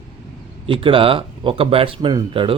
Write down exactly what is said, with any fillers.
ఇక్కడ ఒక బ్యాట్స్మెన్ ఉంటాడు.